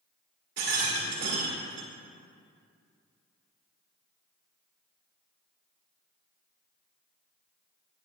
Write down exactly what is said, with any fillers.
(no speech)